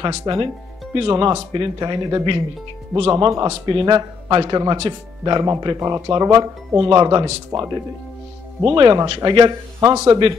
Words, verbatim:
xəstənin biz ona aspirin təyin edə bilmirik. Bu zaman aspirinə alternativ dərman preparatları var, onlardan istifadə edirik. Bununla yanaşı, əgər hansısa bir